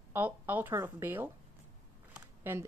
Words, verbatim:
Altar of Baal, and